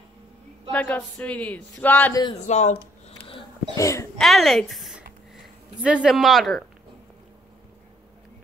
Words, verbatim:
Mega Sweetie, Squad is all. Alex, this is a mother.